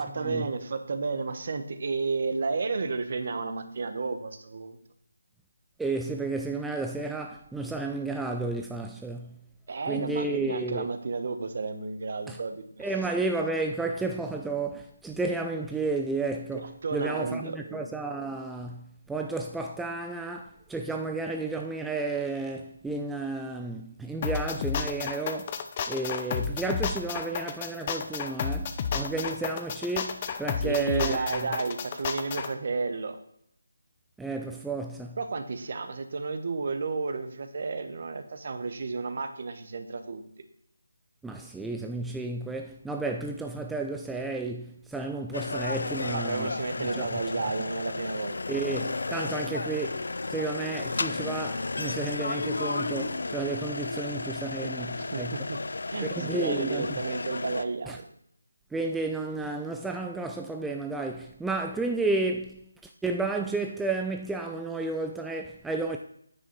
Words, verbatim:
Fatta bene, fatta bene, ma senti, e l'aereo che lo riprendiamo la mattina dopo a sto punto? E sì, perché secondo me alla sera non saremo in grado di farcela. Eh, no, ma neanche la Quindi, mattina dopo saremmo in grado, eh, ma probabilmente. lì vabbè, in qualche modo ci tiriamo in piedi, ecco. Dobbiamo fare Tornando. una cosa molto spartana, cerchiamo magari di dormire in, ehm, in viaggio, in aereo, e più che altro ci dovrà venire a prendere qualcuno, eh. Organizziamoci Sì, perché, dai, dai, faccio venire mio fratello. eh, per forza. Però quanti siamo? Siete noi due, loro, il fratello, no? In realtà siamo precisi, una macchina ci c'entra tutti. Ma sì, siamo in cinque. No, beh, più tuo fratello sei, saremo un po' stretti, Vabbè, uno ma si mette non le ce la facciamo. bagagliaie, non è la prima volta. E tanto anche qui, secondo me, chi ci va non si rende neanche conto per le condizioni in cui saremo. Ecco. Si vede Quindi, non, direttamente il bagagliaio. quindi non, non sarà un grosso problema, dai. Ma quindi che budget mettiamo noi oltre ai loro